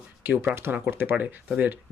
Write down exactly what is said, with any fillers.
কেউ প্রার্থনা করতে পারে তাদের